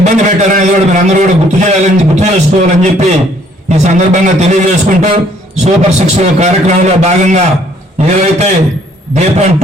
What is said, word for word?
ఇబ్బంది పెట్టారనేది కూడా మీరు అందరూ కూడా గుర్తు చేయాలని గుర్తు చేసుకోవాలని చెప్పి ఈ సందర్భంగా తెలియజేసుకుంటూ సూపర్ సిక్స్ కార్యక్రమంలో భాగంగా ఏవైతే దీపం